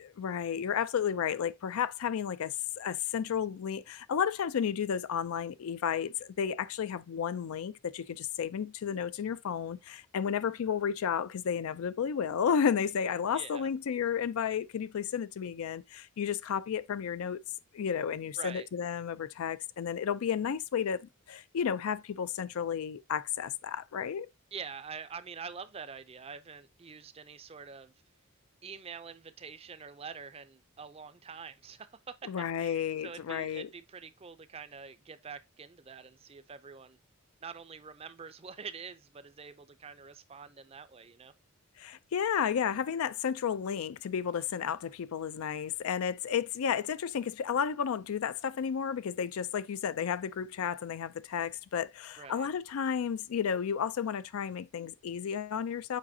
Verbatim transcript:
Right, you're absolutely right, like, perhaps having, like, a s a central link a lot of times when you do those online evites, they actually have one link that you could just save into the notes in your phone, and whenever people reach out, 'cause they inevitably will, and they say, "I lost the Yeah. link to your invite, could you please send it to me again?" You just copy it from your notes, you know, and you send it Right. to them over text, and then it'll be a nice way to, you know, have people centrally access that, right? Yeah, I I mean, I love that idea, I haven't used any sort of email invitation or letter in a long time, so so Right, it'd be it'd right. be pretty cool to kinda get back into that and see if everyone not only remembers what it is, but is able to kinda respond in that way, you know? Yeah, yeah, having that central link to be able to send out to people is nice, and it's it's yeah, it's interesting 'cause p a lot of people don't do that stuff anymore because they just like you said, they have the group chats and they have the text, but a Right. lot of times, you know, you also wanna try and make things easy on yourself